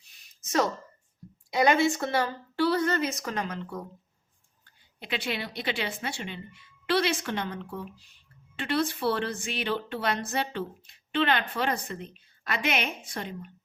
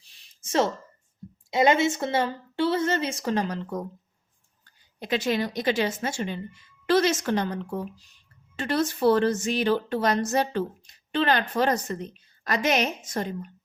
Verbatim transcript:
So ఎలా తీసుకుందాం? టూలో తీసుకున్నాం అనుకో, ఇక్కడ చేయను ఇక్కడ చేస్తున్నా చూడండి. టూ తీసుకున్నాం అనుకో, two twos four, zero, two ones are two, two not four వస్తుంది. అదే సారీ మా